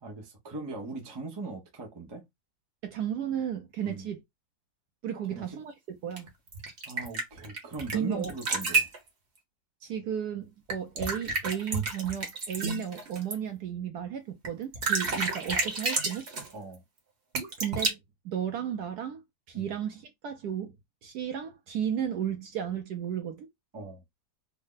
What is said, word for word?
알겠어. 그럼 야, 우리 장소는 어떻게 할 건데? 장소는 걔네 음. 집. 우리 거기 다 걔네 집? 숨어 있을 거야. 아, 오케이. 그럼 몇 명 부를 건데? 지금 어 A A 저녁 A네 어, 어머니한테 이미 말해뒀거든. 그 그러니까 어떻게 할지는. 어. 근데 너랑 나랑 B랑 C까지 오, C랑 D는 올지 안 올지 모르거든. 어.